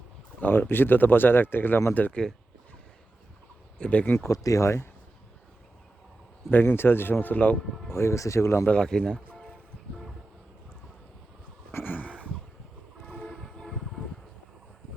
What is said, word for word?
আর বিশুদ্ধতা বজায় রাখতে গেলে আমাদেরকে ব্যাকিং করতেই হয়। ব্যাকিং ছাড়া যে সমস্ত লাউ হয়ে গেছে সেগুলো আমরা রাখি না।